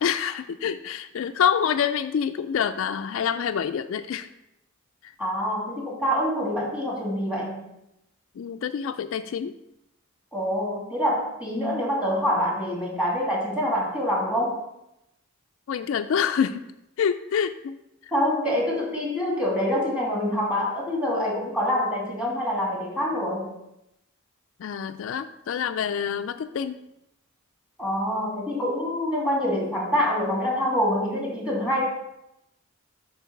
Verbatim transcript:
Không, hồi đấy mình thi cũng được uh, hai lăm hai bảy điểm đấy. À, thế thì cũng cao. Ôi, hồi đấy bạn thi học trường gì vậy? Ừ, tôi thi học viện tài chính. Ồ, thế là tí nữa nếu mà tớ hỏi bạn về mấy cái về tài chính chắc là bạn siêu lòng đúng không? Bình thường thôi. Sao kệ, cứ tự tin chứ, kiểu đấy là chuyên ngành mà mình học mà. Ơ, thế giờ ấy cũng có làm về tài chính không hay là làm về cái khác rồi? À, tôi, tôi làm về marketing. Ồ, thế thì cũng liên quan nhiều đến sáng tạo rồi, có nghĩa là tha hồ và nghĩ ra những ý tưởng hay.